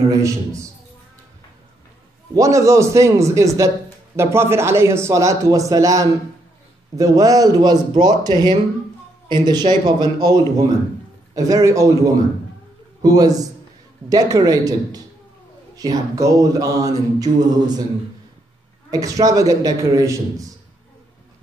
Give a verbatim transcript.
generations. One of those things is that the Prophet ﷺ, the world was brought to him in the shape of an old woman, a very old woman, who was decorated. She had gold on and jewels and extravagant decorations.